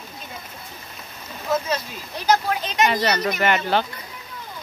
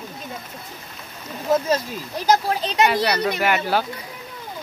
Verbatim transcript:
हाम्रो bad luck